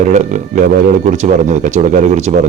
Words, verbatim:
വ്യാപാരികളെ കുറിച്ച് പറഞ്ഞത്, കച്ചവടക്കാരെ കുറിച്ച് പറഞ്ഞത്.